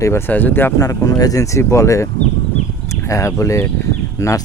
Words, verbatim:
এবার স্যার যদি আপনার কোনো এজেন্সি বলে বলে নার্স